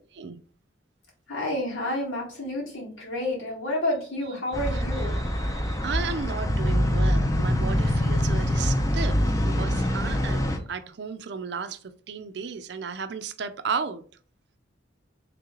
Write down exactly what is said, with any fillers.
Hi, I'm absolutely great. What about you? How are you? I am not doing well. My body feels very stiff because I am at home from last fifteen days and I haven't stepped out.